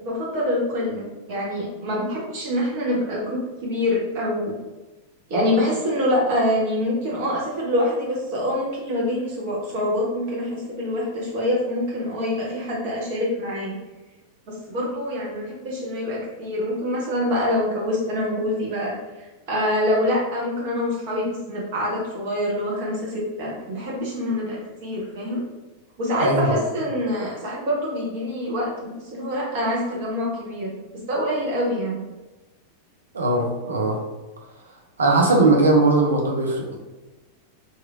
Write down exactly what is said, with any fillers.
بافضّل القِلّة، يعني ما باحبش إن إحنا نبقى group كبير أو يعني باحس إنه لأ، يعني ممكن آه أسافر لوحدي بس آه ممكن يواجهني صعوب صعوبات، ممكن أحس بالوحدة شوية، فممكن آه يبقى في حد أشارك معاه. بس برضه يعني ما احبش إنه يبقى كتير، ممكن مثلًا بقى لو اتجوزت أنا وجوزي بقى آآ لو لأ، ممكن أنا وصحابي بس نبقى عدد صغير اللي هو خمسة، ستة ما باحبش إن نبقى كتير فاهم؟ وساعات ايوه. باحس إن ساعات برضه بييجي لي وقت باحس إن هو لأ، أنا عايزة تجمُّع كبير، بس ده قليل أوي يعني. اه اه، على حسب المكان برضه الموضوع بيفرق.